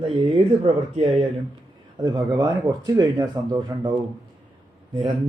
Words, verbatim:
ഏത് പ്രവൃത്തിയായാലും അത് ഭഗവാന് കുറച്ച് കഴിഞ്ഞാൽ സന്തോഷം ഉണ്ടാവും. നിരന്തരം